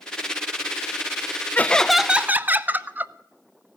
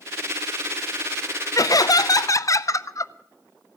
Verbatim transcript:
(no speech)